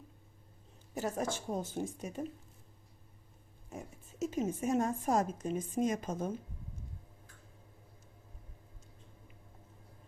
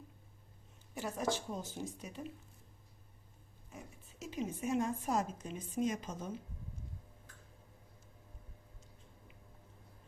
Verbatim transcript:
Biraz açık olsun istedim. Evet, ipimizi hemen sabitlemesini yapalım.